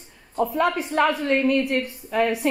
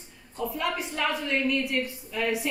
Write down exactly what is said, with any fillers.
Of lapis lazuli needs uh,